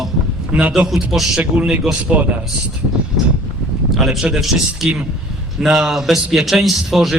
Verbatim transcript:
na dochód poszczególnych gospodarstw, ale przede wszystkim na bezpieczeństwo żywności.